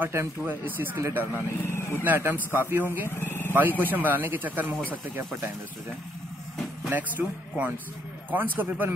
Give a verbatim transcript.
Attempt हुआ है, इस चीज के लिए डरना नहीं, उतने अटेम्प्ट्स काफी होंगे, बाकी क्वेश्चन बनाने के चक्कर में हो सकता है कि आपका टाइम वेस्ट हो जाए। Next to quants. क्वांट्स का पेपर